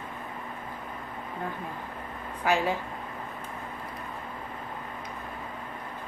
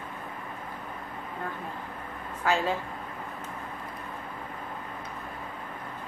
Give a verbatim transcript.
นะเนี่ยใส่เลย